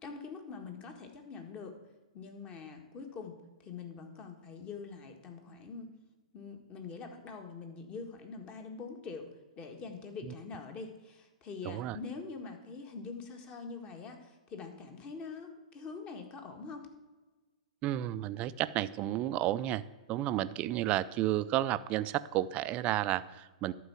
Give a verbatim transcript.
trong cái mức mà mình có thể chấp nhận được. Nhưng mà cuối cùng thì mình vẫn còn phải dư lại tầm khoảng, mình nghĩ là bắt đầu là mình dư khoảng tầm ba đến bốn triệu để dành cho việc trả nợ đi. Thì Đúng rồi. nếu như mà cái hình dung sơ sơ như vậy á, thì bạn cảm thấy nó cái hướng này có ổn không? Ừm, mình thấy cách này cũng ổn nha. Đúng là mình, kiểu như là, chưa có lập danh sách cụ thể ra là mình